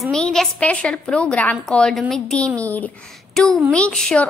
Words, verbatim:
made a special program called Midday Meal to make sure